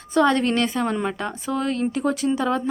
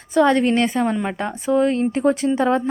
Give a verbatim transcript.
So అది వినేసామన్నమాట. So ఇంటికి వచ్చిన తర్వాత